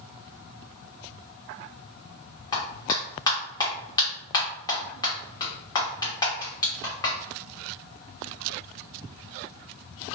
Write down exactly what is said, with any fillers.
(no speech)